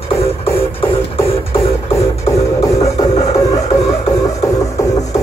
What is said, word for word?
(no speech)